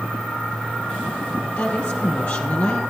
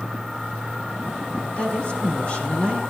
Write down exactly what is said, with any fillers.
That is promotion, and I